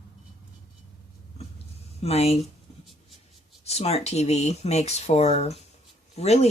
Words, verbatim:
my smart T V makes for really